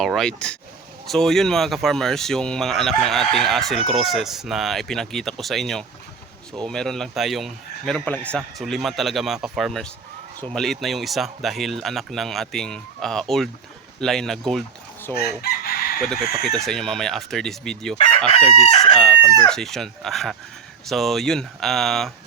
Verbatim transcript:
Alright. So yun mga ka-farmers, yung mga anak ng ating Asil crosses na ipinakita ko sa inyo. So meron lang tayong, meron palang isa. So lima talaga mga ka-farmers. So maliit na yung isa dahil anak ng ating uh, old line na gold. So pwede ko ipakita sa inyo mamaya after this video, after this uh, conversation. So yun, uh,